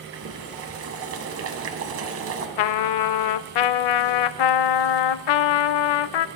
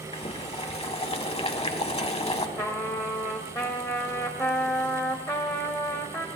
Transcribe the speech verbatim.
(no speech)